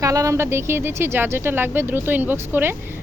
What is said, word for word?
colour আমরা দেখিয়ে দিচ্ছি, যা যেটা লাগবে দ্রুত ইনবক্স করে